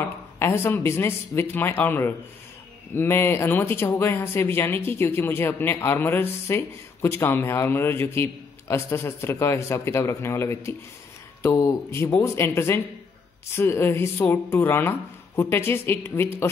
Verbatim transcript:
I have some business with my armorer. मैं अनुमति चाहूँगा यहाँ से अभी जाने की, क्योंकि मुझे अपने आर्मरर से कुछ काम है। आर्मरर जो कि अस्त्र शस्त्र का हिसाब किताब रखने वाला व्यक्ति। तो he bows and presents his sword to Rana, who touches it with a